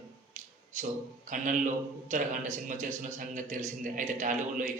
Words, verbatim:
So కన్నడలో Uttarakhand cinema చేస్తున్న సంగతి తెలిసిందే. అయితే టాలీవుడ్లో